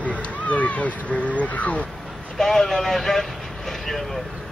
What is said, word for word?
Very close to where we were before.